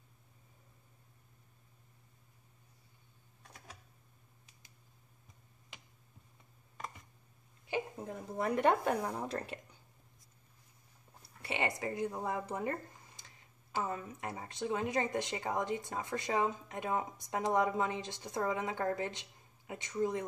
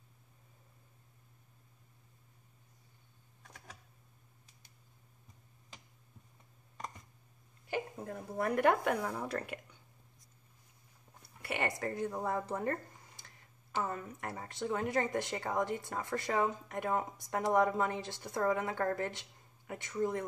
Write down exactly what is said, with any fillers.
Okay, I'm going to blend it up and then I'll drink it. Okay, I spared you the loud blender. Um, I'm actually going to drink this Shakeology. It's not for show. I don't spend a lot of money just to throw it in the garbage. I truly